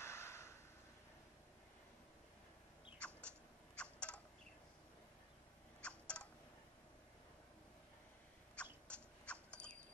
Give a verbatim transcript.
(no speech)